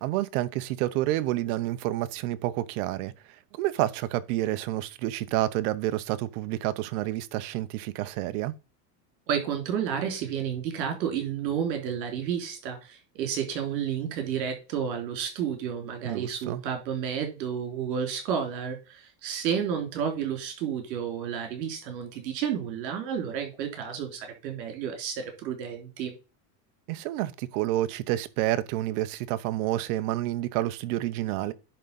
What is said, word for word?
A volte anche siti autorevoli danno informazioni poco chiare. Come faccio a capire se uno studio citato è davvero stato pubblicato su una rivista scientifica seria? Puoi controllare se viene indicato il nome della rivista e se c'è un link diretto allo studio, magari su Giusto? PubMed o Google Scholar. Se non trovi lo studio o la rivista non ti dice nulla, allora in quel caso sarebbe meglio essere prudenti. E se un articolo cita esperti o università famose ma non indica lo studio originale?